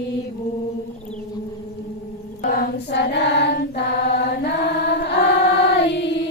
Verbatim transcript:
ibuku, bangsa dan tanah air.